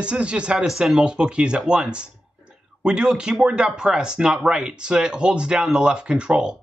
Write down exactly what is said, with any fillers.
This is just how to send multiple keys at once. We do a keyboard.press, not write, so that it holds down the left control.